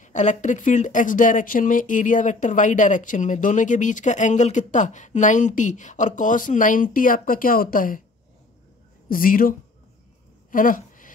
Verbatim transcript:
Electric field x direction में, area vector Y direction में, दोनों के बीच का एंगल कितना नाइन्टी, और कॉस नाइन्टी आपका क्या होता है जीरो, है ना।